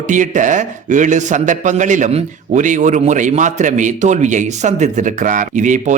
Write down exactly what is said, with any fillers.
போட்டியிட்ட ஏழு சந்தர்ப்பங்களிலும் ஒரே ஒரு முறை மாத்திரமே தோல்வியை சந்தித்திருக்கிறார். இதே போல